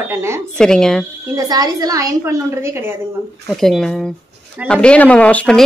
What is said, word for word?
சரிங்க. இந்த சாரீஸ் எல்லாம் அயர்ன் பண்ணனும்ன்றதே கிடையாதுங்க மேம். ஓகேங்க மேம். அப்படியே நம்ம வாஷ் பண்ணி